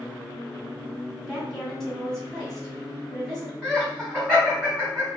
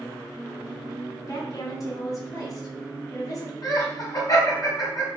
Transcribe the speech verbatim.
Backgammon table is placed. Your visit.